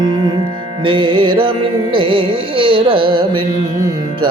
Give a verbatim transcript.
நேரமின் நேரமின்